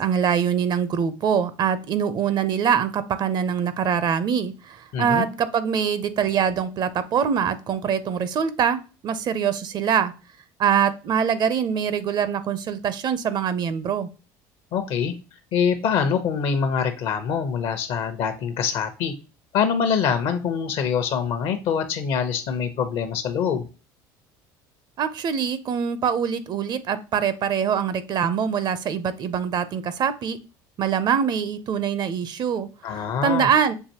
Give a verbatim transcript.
ang layunin ng grupo at inuuna nila ang kapakanan ng nakararami. Mhm. At kapag may detalyadong plataporma at konkretong resulta, mas seryoso sila. At mahalaga rin may regular na konsultasyon sa mga miyembro. Okay. Eh, paano kung may mga reklamo mula sa dating kasapi? Paano malalaman kung seryoso ang mga ito at senyales na may problema sa loob? Actually, kung paulit-ulit at pare-pareho ang reklamo mula sa iba't ibang dating kasapi, malamang may tunay na issue. Ah, Tandaan,